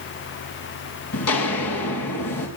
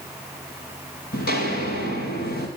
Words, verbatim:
(no speech)